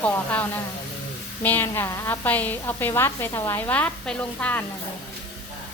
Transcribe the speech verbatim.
ขอเข้านะคะแมนค่ะเอาไปเอาไปวัดไปถวายวัดไปลงทานอะไร